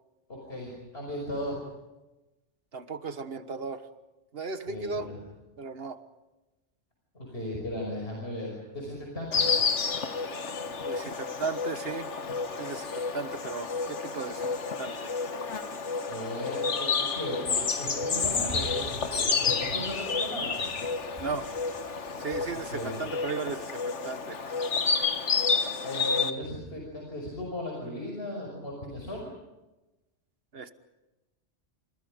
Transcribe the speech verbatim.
Ok, ambientador. Tampoco es ambientador. Es líquido, Eh, pero no. ok, espérame, déjame ver. Desinfectante. Desinfectante, sí. Es desinfectante, pero ¿qué tipo de desinfectante? No. Sí, sí es desinfectante, pero igual es desinfectante. El desinfectante es como la criolina, como el piñazol. Este.